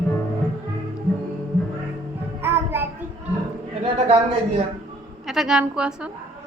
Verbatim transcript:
এটা একটা গান গাই দিয়া, একটা গান কোয়াছো।